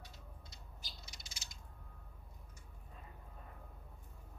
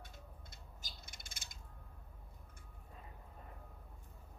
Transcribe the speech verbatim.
(no speech)